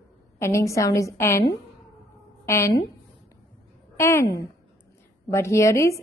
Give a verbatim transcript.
Ending sound is N, N, N. But here is